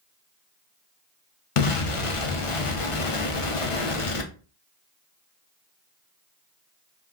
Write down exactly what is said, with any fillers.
(no speech)